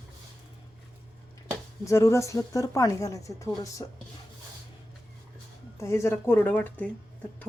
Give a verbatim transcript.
जरूर असलं तर पाणी घालायचं थोडंसं. आता हे जरा कोरडं वाटते तर